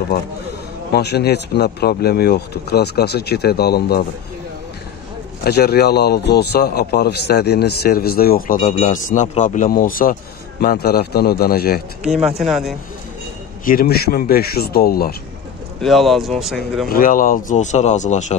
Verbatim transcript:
var. Maşının heç bir problemi yoxdur. Kraskası iki pedalındadır. Əgər real alıcı olsa, aparıb istədiyiniz servizdə yoxlada bilərsiniz. Nə problem olsa, mən tərəfdən ödənəcəkdir. Qiyməti nədir? iyirmi üç min beş yüz dollar. Real alıcı olsa indirim var? Real alıcı olsa razılaşar.